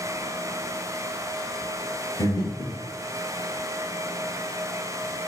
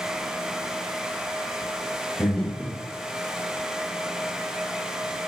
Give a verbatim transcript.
Thank you.